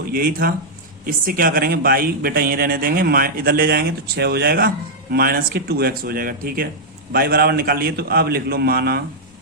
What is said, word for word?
यही था। इससे क्या करेंगे, बाई बेटा यहीं रहने देंगे, इधर ले जाएंगे तो छः हो जाएगा, माइनस के टू एक्स हो जाएगा। ठीक है, बाई बराबर निकाल लिए तो अब लिख लो माना